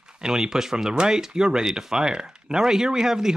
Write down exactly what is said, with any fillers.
And when you push from the right, you're ready to fire. Now right here we have the